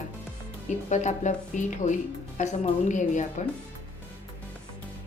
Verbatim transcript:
इतपत आपलं पीठ होईल असं मळून घेऊया आपण.